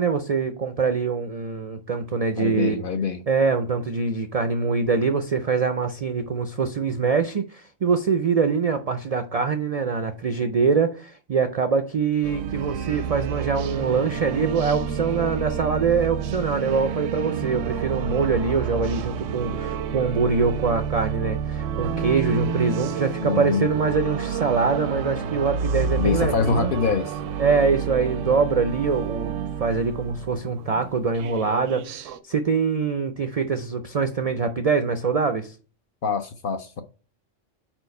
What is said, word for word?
né? Você compra ali um, um tanto, né, Vai bem, de vai bem. é, um tanto de, de carne moída ali, você faz a massinha ali como se fosse um smash e você vira ali, né, a parte da carne, né, na, na frigideira e acaba que, que você faz manjar um lanche ali, a opção da, da salada é, é opcional, né? Igual eu falei pra você, eu prefiro um molho ali, eu jogo ali junto com, com o hambúrguer ou com a carne, né? Com queijo, um presunto, já fica parecendo mais ali um salada, mas acho que o Rapidez é bem Aí você faz no legal. Rapidez. É, isso aí, dobra ali, ou ou faz ali como se fosse um taco, dá uma enrolada. Você tem, tem feito essas opções também de Rapidez mais saudáveis? Faço, faço. fa-